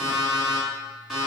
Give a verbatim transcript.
(no speech)